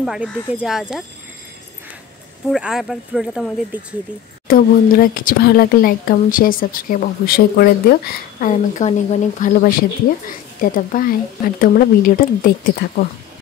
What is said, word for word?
বাড়ির দিকে যাওয়া যাক, পুরো আবার পুরোটা তোমাদের দেখিয়ে দিই। তো বন্ধুরা, কিছু ভালো লাগলে লাইক কমেন্ট শেয়ার সাবস্ক্রাইব অবশ্যই করে দিও, আর আমাকে অনেক অনেক ভালোবাসা দিও। Tata bye. আর তোমরা ভিডিওটা দেখতে থাকো।